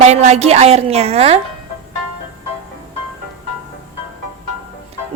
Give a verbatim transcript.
Tumpahin lagi airnya.